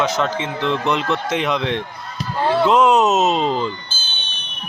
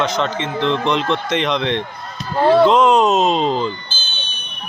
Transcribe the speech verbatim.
Shot কিন্তু গোল করতেই হবে, গোল।